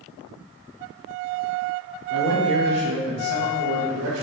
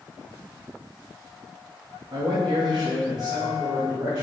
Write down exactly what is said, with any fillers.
I went near the ship and set off forward in the direction